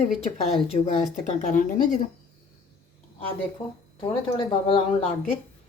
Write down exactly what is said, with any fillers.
ਵਿੱਚ ਫੈਲ ਜੂਗਾ। ਇਸ ਤਰ੍ਹਾਂ ਕਰਾਂਗੇ ਨਾ ਜਦੋਂ, ਆ ਦੇਖੋ ਥੋੜੇ ਥੋੜੇ ਬਬਲ ਆਉਣ ਲੱਗ ਗਏ।